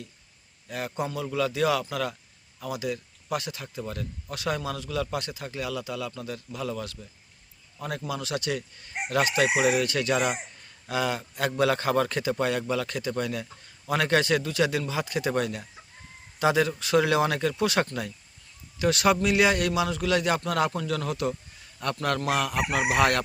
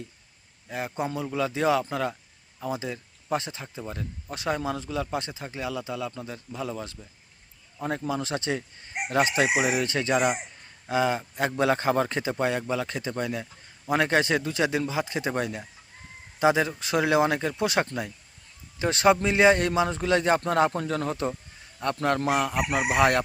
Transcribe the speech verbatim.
কম্বলগুলো দিয়েও আপনারা আমাদের পাশে থাকতে পারেন। অসহায় মানুষগুলোর পাশে থাকলে আল্লাহ তাআলা আপনাদের ভালোবাসবে। অনেক মানুষ আছে রাস্তায় পড়ে রয়েছে, যারা একবেলা খাবার খেতে পায়, একবেলা খেতে পায় না। অনেকে আছে দু চার দিন ভাত খেতে পায় না, তাদের শরীরে অনেকের পোশাক নাই। তো সব মিলিয়ে এই মানুষগুলো যদি আপনার আপনজন হতো, আপনার মা, আপনার ভাই,